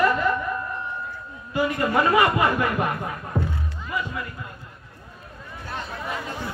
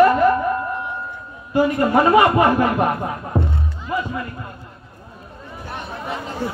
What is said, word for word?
तो इनके मनवा पड़ गई बा।